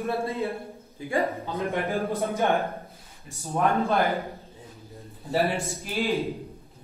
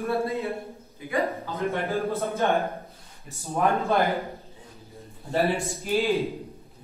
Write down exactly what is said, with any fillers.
जरूरत नहीं है, ठीक है, हमने पैटर्न को समझा है। It's one by then it's के